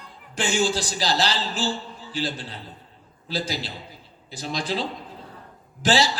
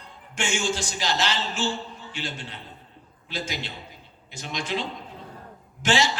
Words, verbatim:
በሕይወተ ሥጋ ላሉ ይለምናሉ። ሁለተኛው የሰማችሁ ነው።